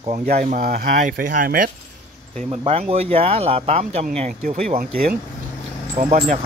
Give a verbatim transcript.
Còn dây mà hai phẩy hai mét thì mình bán với giá là tám trăm ngàn chưa phí vận chuyển. Còn bên nhập